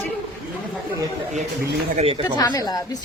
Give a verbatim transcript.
Building এ থাকার একটা ঝামেলা।